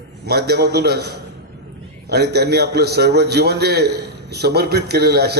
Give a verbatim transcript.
माध्यमातूनच आणि त्यांनी आपलं सर्व जीवन जे समर्पित केलेलं आहे